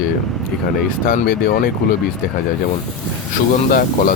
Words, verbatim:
এখানে স্থান ভেদে অনেকগুলো বীজ দেখা যায়, যেমন সুগন্ধা, কলা